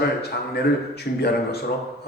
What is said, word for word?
장례를 준비하는 것으로